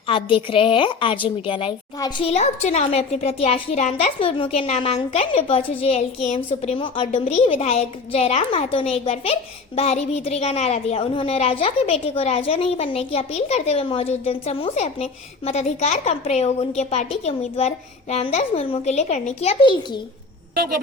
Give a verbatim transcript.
आप देख रहे हैं आरजे मीडिया लाइव। घाटशिला उपचुनाव में अपने प्रत्याशी रामदास मुर्मू के नामांकन में पहुंचे जेएलकेएम सुप्रीमो और डुमरी विधायक जयराम महतो ने एक बार फिर बाहरी भीतरी का नारा दिया। उन्होंने राजा के बेटे को राजा नहीं बनने की अपील करते हुए मौजूद जनसमूह से अपने मताधिकार का प्रयोग उनके पार्टी के उम्मीदवार रामदास मुर्मू के लिए करने की अपील की।